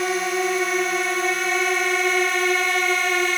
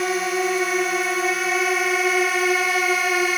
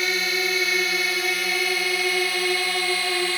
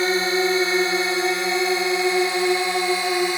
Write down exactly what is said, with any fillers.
(no speech)